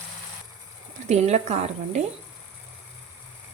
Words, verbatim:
దీనిలో కారం అండి.